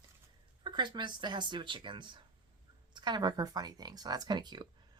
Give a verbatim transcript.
for Christmas that has to do with chickens. It's kind of like her funny thing, so that's kind of cute.